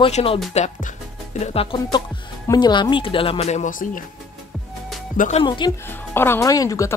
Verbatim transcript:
emotional depth, tidak takut untuk menyelami kedalaman emosinya. Bahkan mungkin orang-orang yang juga